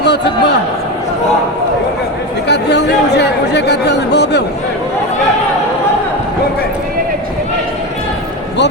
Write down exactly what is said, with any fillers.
двадцать два. И котелный уже, уже котелный был был.